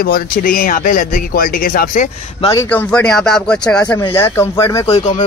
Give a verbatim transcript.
बहुत अच्छी रही है यहाँ पे लेदर की क्वालिटी के हिसाब से। बाकी कंफर्ट यहाँ पे आपको अच्छा खासा मिल जाएगा, कंफर्ट में कोई